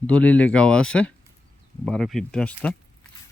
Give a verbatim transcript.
দলিলে গাওয়া আছে বারো ফিট রাস্তা।